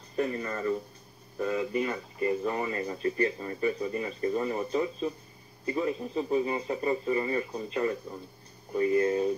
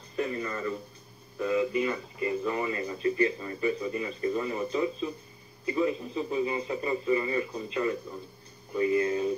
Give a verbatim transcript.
seminaru e, Dinarske zone, znači pjesama i predstava Dinarske zone u Otočcu i gore sam se upoznao sa profesorom Joškom Čaletom, koji je